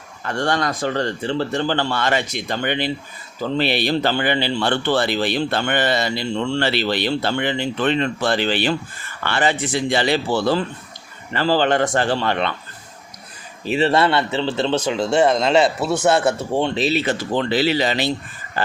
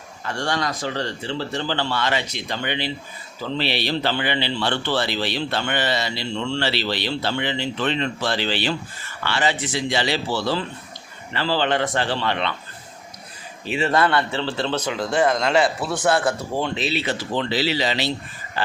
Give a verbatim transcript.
அதுதான் நான் சொல்கிறது. திரும்ப திரும்ப நம்ம ஆராய்ச்சி தமிழனின் தொன்மையையும் தமிழனின் மருத்துவ அறிவையும் தமிழனின் நுண்ணறிவையும் தமிழனின் தொழில்நுட்ப அறிவையும் ஆராய்ச்சி செஞ்சாலே போதும், நம்ம வல்லரசாக மாறலாம். இதுதான் நான் திரும்ப திரும்ப சொல்கிறது. அதனால் புதுசாக கற்றுக்குவோம், டெய்லி கற்றுக்குவோம், டெய்லி லேர்னிங்